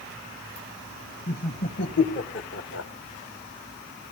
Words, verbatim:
(no speech)